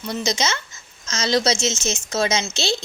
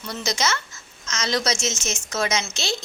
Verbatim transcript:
ముందుగా ఆలు బజ్జీలు చేసుకోవడానికి